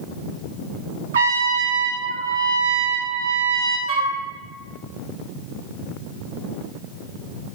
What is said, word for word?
(no speech)